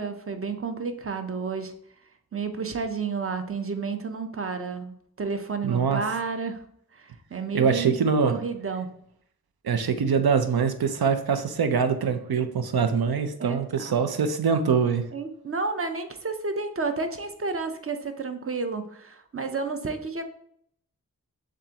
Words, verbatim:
Foi bem complicado hoje. Meio puxadinho lá, atendimento não para, o telefone não Nossa, para, é eu achei que meio no, corridão. eu achei que Dia das Mães o pessoal ia ficar sossegado, tranquilo com suas mães, então o É, pessoal se acidentou, aí. sim. Não, não é nem que se acidentou, eu até tinha esperança que ia ser tranquilo, mas eu não sei o que que